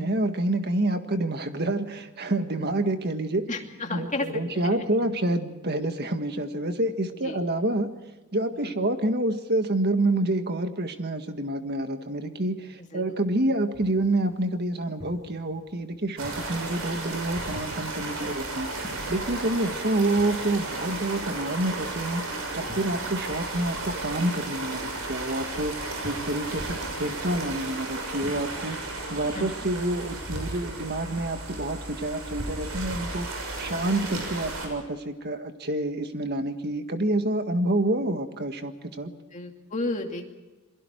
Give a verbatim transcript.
है और कहीं न कहीं आपका दिमागदार दिमाग है कह लीजिए। हाँ, कह सकते होशियार हैं। थे आप शायद पहले से हमेशा से। वैसे इसके जी। अलावा जो आपके शौक है ना उस संदर्भ में मुझे एक और प्रश्न ऐसे दिमाग में आ रहा था मेरे कि अ, ज़रूर। कभी आपके जीवन में आपने कभी ऐसा अनुभव किया हो कि देखिए शौक अपनी जगह बहुत बढ़िया है, तनाव कम करने के लिए होते हैं। लेकिन कभी ऐसा हुआ हो कि आप बहुत ज़्यादा तनाव में फँसे हों और फिर आपके शौक ने आपको काम करने में मदद किया हो, आपको एक तरीके से स्थिरता लाने में मदद की हो, आपको वापस से वो उस मेरे दिमाग में आपके बहुत विचार चलते रहते हैं, उनको शांत करके आपको वापस एक अच्छे इसमें लाने की कभी ऐसा अनुभव हुआ हो आपका शौक के साथ? बिल्कुल, देखिए